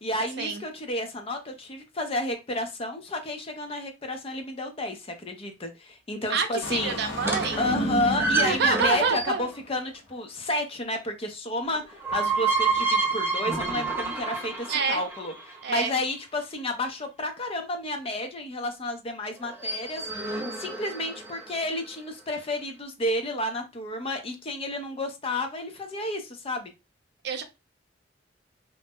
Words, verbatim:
E aí, Sim. nisso que eu tirei essa nota, eu tive que fazer a recuperação, só que aí chegando na recuperação ele me deu dez, você acredita? Então, ah, tipo assim... filha da mãe? Aham, uh-huh, e aí minha média acabou ficando, tipo, sete, né? Porque soma as duas coisas, divide por dois, eu não lembro como que era feito esse é, cálculo. É. Mas aí, tipo assim, abaixou pra caramba a minha média em relação às demais matérias, simplesmente porque ele tinha os preferidos dele lá na turma, e quem ele não gostava, ele fazia isso, sabe? Eu já...